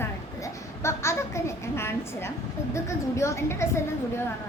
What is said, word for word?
എടുത്തത്. അപ്പം അതൊക്കെ ഞാൻ കാണിച്ചു തരാം. ഇതൊക്കെ സ്റ്റുഡിയോ, എൻ്റെ ഡ്രസ്സ് എല്ലാം സ്റ്റുഡിയോ ആണ്